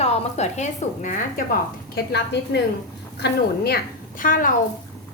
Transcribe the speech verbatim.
รอมะเขือเทศสุกนะจะบอกเคล็ดลับนิดนึงขนุนเนี่ยถ้าเรา